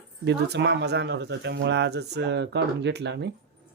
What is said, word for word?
दिदूचा मामा जाणार होता त्यामुळे आजच काढून घेतला आम्ही.